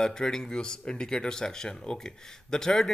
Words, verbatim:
uh, TradingView indicator section. Okay, the third